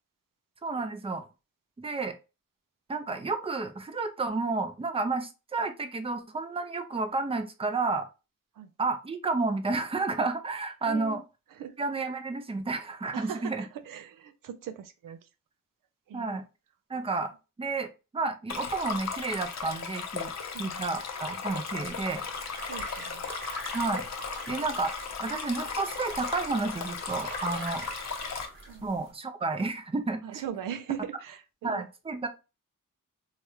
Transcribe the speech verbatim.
そうなんですよ。で、なんかよくフルートも、なんかまあ知ってはいたけど、そんなによくわかんないうちから、はい。あ、いいかもみたいな、なんか、ええ。あの、ピアノやめれるしみたいな感じで。そっちは確かに大きそう。へえ。はい。なんか、で、まあ、い音もね、綺麗だったんで、きょ聞いた音も綺麗で、そうですよね。はい。で、なんか、私ずっと背高い話をずっと、あの、もう生涯、あ、生涯。はい、背